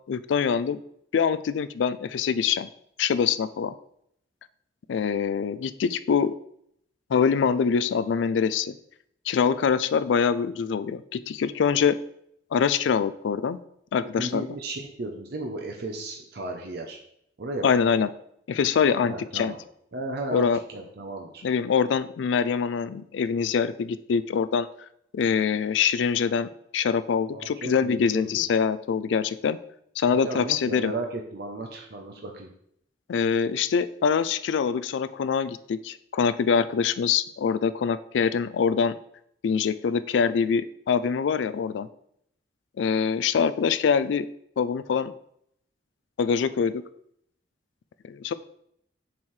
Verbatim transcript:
uykudan uyandım. Bir anlık dedim ki ben Efes'e gideceğim. Kuşadası'na falan. Ee, gittik, bu havalimanında biliyorsun Adnan Menderes'i. Kiralık araçlar bayağı bir ucuz oluyor. Gittik ilk önce araç kiraladık oradan. Arkadaşlarla. Bir şey diyordunuz değil mi? Bu Efes tarihi yer. Oraya aynen mı? Aynen. Efes var ya, antik tamam. Kent. He, he, Orada, antik kent tamamdır. Ne bileyim, oradan Meryem Ana'nın evini ziyarete gittik. Oradan e, Şirince'den şarap aldık. Çok güzel bir gezinti seyahati oldu gerçekten. Sana da tavsiye ederim. Merak ettim, anlat. Anlat bakayım. Ee, işte araç kiraladık, sonra konağa gittik. Konaklı bir arkadaşımız orada, Konak Pierre'in oradan binecekti. Orada Pierre diye bir A V M var ya, oradan. Ee, işte arkadaş geldi, bavulunu falan bagaja koyduk. Ee, sonra